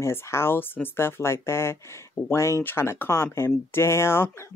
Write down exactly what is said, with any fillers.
his house and stuff like that. Wayne trying to calm him down.